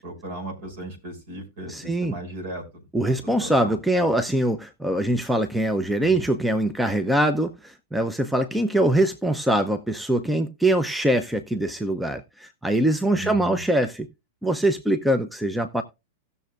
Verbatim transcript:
Procurar uma pessoa em específica e ser Sim. mais direto O no responsável, quem é o assim, o a gente fala quem é o gerente ou quem é o encarregado, né, você fala: "Quem que é o responsável, a pessoa, quem quem é o chefe aqui desse lugar?". Aí eles vão chamar o Uhum. chefe. Você explicando que você já pa